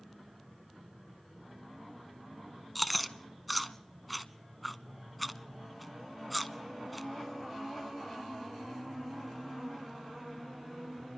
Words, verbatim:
(no speech)